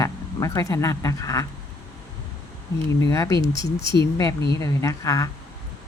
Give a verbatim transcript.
ไม่ค่อยถนัดนะคะมีเนื้อเป็นชิ้นๆแบบนี้เลยนะคะ